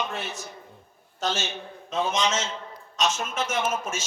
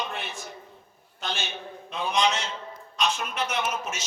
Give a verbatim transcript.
রয়েছে, তাহলে ভগবানের আসনটা তো এখনো পরিষ্কার।